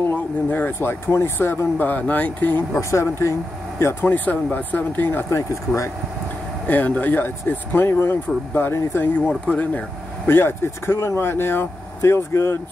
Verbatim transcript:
Opening there, it's like twenty-seven by nineteen or seventeen. Yeah, twenty-seven by seventeen, I think is correct. And uh, yeah, it's, it's plenty of room for about anything you want to put in there. But yeah, it's, it's cooling right now. Feels good.